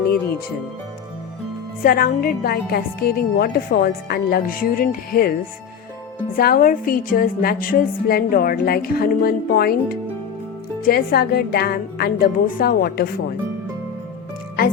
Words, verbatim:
region. Surrounded by cascading waterfalls and luxuriant hills, Zawar features natural splendor like Hanuman Point, Jaisagar Dam and Dabosa Waterfall.